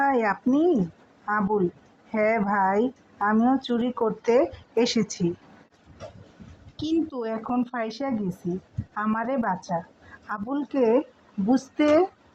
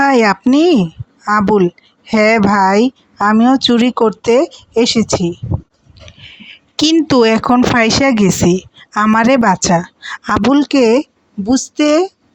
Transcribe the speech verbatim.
ভাই আপনি? আবুল: হ্যাঁ ভাই, আমিও চুরি করতে এসেছি, কিন্তু এখন ফাইসা গেছি, আমারে বাঁচা। আবুলকে বুঝতে